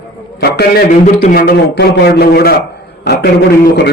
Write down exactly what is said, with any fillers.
పక్కనే వెందుర్తి మండలం ఉప్పలపాడులో కూడా అక్కడ కూడా ఇంకొక